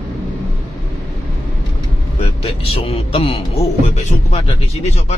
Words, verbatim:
Bebek sungkem. Oh, bebek sungkem ada di sini sobat.